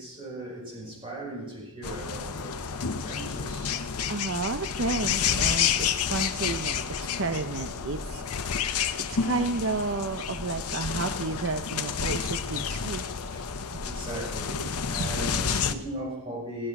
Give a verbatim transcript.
It's, uh, it's inspiring to hear. Well, playing as spontaneous experiment is kind of, of like a hobby that you know, basically. Exactly. And speaking of hobby,